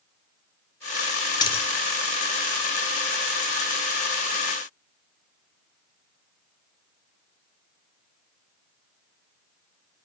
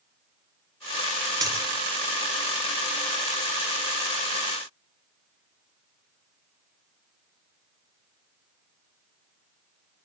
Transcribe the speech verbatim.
(no speech)